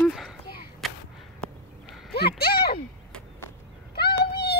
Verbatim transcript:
Got them! Got me!